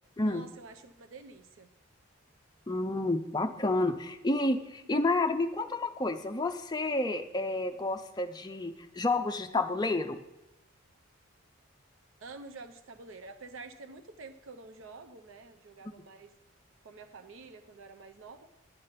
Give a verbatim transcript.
Nossa, Hum, eu acho uma delícia. hum, bacana. E, e Nayara, me conta uma coisa. Você é, gosta de jogos de tabuleiro? Amo jogos de tabuleiro. Apesar de ter muito tempo que eu não jogo, né? Eu jogava mais com a minha família quando eu era mais nova.